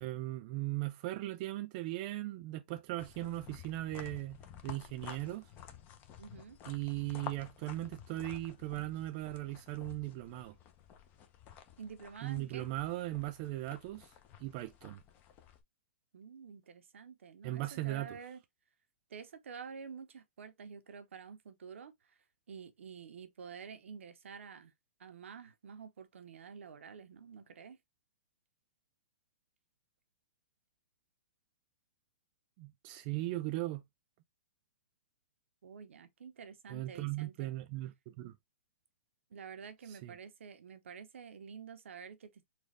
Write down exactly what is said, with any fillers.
me fue relativamente bien. Después trabajé en una oficina de, de ingenieros Ujú. y actualmente estoy preparándome para realizar un diplomado. ¿Y diplomada Un en qué? diplomado en bases de datos y Python. Mm, interesante. No, En eso bases te de va a datos. abrir, de eso te va a abrir muchas puertas, yo creo, para un futuro y, y, y poder ingresar a, a más, más oportunidades laborales, ¿no? ¿No crees? Sí, yo creo, Uy, ya, qué interesante, eventualmente Vicente. en, en el futuro. La verdad que me Sí. parece, me parece lindo saber que te